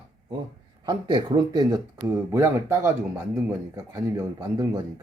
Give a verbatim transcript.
어? 한때 그런 때 이제 그 모양을 따가지고 만든 거니까, 관이명을 만든 거니까.